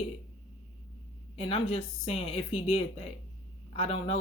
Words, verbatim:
And I'm just saying if he did that. I don't know